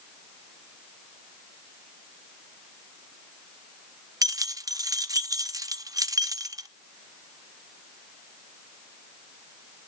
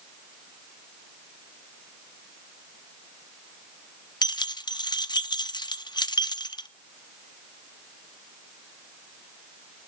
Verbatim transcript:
(no speech)